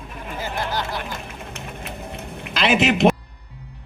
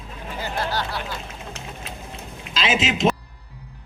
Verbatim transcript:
અહીંથી